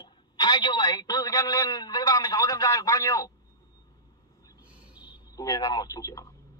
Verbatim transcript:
hai triệu bảy tự nhân lên với ba mươi sáu tham gia được bao nhiêu? Nhân ra một trăm triệu.